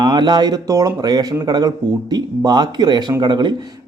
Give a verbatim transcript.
നാലായിരത്തോളം റേഷൻ കടകൾ പൂട്ടി ബാക്കി റേഷൻ കടകളിൽ